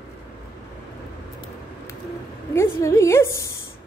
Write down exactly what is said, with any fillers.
Yes, baby, yes.